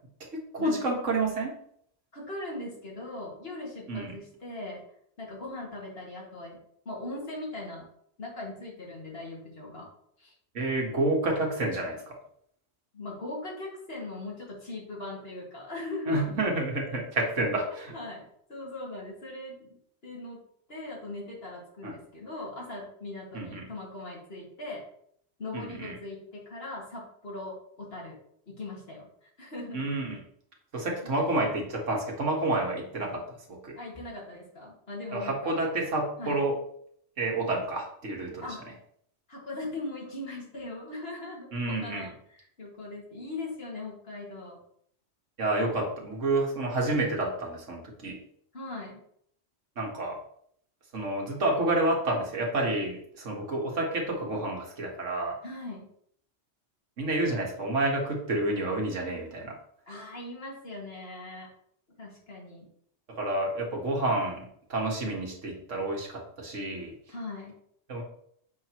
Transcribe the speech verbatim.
結構時間かかりません？かかるんですけど、夜出発うん。して、なんかご飯食べたり、あとは、まあ、温泉みたいな中についてるんで、大浴場が。えー、豪華客船じゃないですか。まあ、豪華客船のもうちょっとチープ版というか客船だ。はい。そうそうなんです。それで乗って、あと寝てたら着くんですけど、朝港うんに苫小牧着いて、うん。うん登別行ってから札幌、小樽行きましたよ。うん。うん。そうさっき苫小牧って言っちゃったんですけど、苫小牧は行ってなかったです、僕。あ、行ってなかったですか？あ、でもなん函か、館、札はい。幌、えー小樽かっていうルートでしたあ、ね。函館も行きましたよ。うんうん。他の旅行です。いいですよね、北海道。いやー、よかった。僕、その初めてだったんで、その時。はい。なんか、その、ずっと憧れはあったんですよ。やっぱり、その僕、お酒とかご飯が好きだから、はい。みんな言うじゃないですか。お前が食ってるウニはウニじゃねえみたいな。ああ、言いますよね。確かに。だから、やっぱご飯楽しみにしていったら美味しかったし、はい。でも、